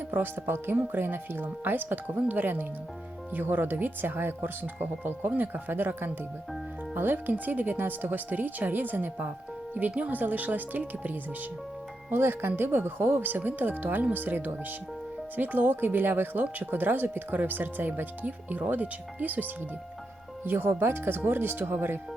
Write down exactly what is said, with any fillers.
не просто палким українофілом, а й спадковим дворянином. Його родовід сягає корсунського полковника Федора Кандиби. Але в кінці дев'ятнадцятого сторіччя рід занепав, і від нього залишилось тільки прізвище. Олег Кандиба виховувався в інтелектуальному середовищі. Світлоокий білявий хлопчик одразу підкорив серця і батьків, і родичів, і сусідів. Його батько з гордістю говорив: